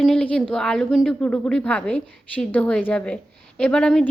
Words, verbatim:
নিলে কিন্তু আলু কিন্তু পুরোপুরিভাবে সিদ্ধ হয়ে যাবে। এবার আমি